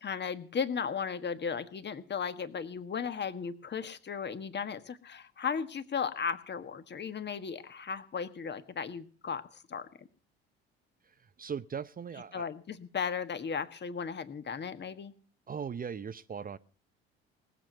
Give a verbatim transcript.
kinda did not wanna go do it, like, you didn't feel like it, but you went ahead and you pushed through it and you done it, so how did you feel afterwards or even maybe halfway through, like, that you got started? So definitely, You I feel I like just better that you actually went ahead and done it maybe? Oh, yeah, you're spot on.